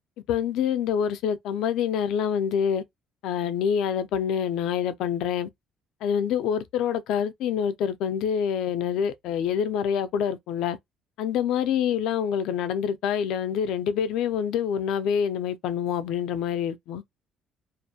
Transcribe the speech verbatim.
இப்ப வந்து இந்த ஒரு சில தம்பதியினர்லாம் வந்து, அ நீ அத பண்ணு, நான் இத பண்றேன். அது வந்து ஒருத்தரோட கருத்து இன்னொருத்தருக்கு வந்து என்னது அ எதிர்மறையா கூட இருக்கும்ல. அந்த மாரிலாம் உங்களுக்கு நடந்திருக்கா? இல்ல வந்து ரெண்டு பேருமே வந்து ஒண்ணாவே இந்த மாரி பண்ணுவோம் அப்படின்ற மாரி இருக்குமா?